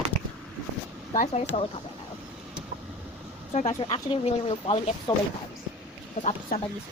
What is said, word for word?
Guys, why are so top right now? Sorry guys, we're actually really, really falling it so many times. Because after somebody's